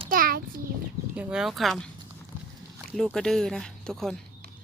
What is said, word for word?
Daddy. You're welcome ลูกก็ดื้อนะทุกคน